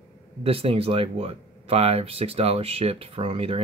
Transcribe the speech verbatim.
This thing's like, what, five, six dollars shipped from either